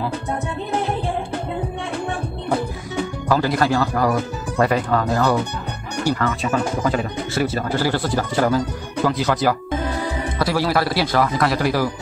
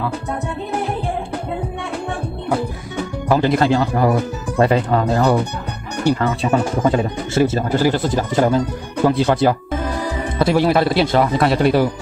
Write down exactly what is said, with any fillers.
啊，好，我们整体看一遍啊，然后 WiFi 啊，然后硬盘啊全换了，都换下来的，十六 G 的啊，这是六十四 G 的。接下来我们装机刷机啊，它这个因为它这个电池啊，你看一下这里都